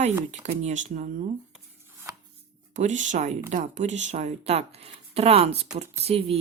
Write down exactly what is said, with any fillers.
Порішають, звісно, ну, порішають, да, порішають. Так, транспорт, цивільний.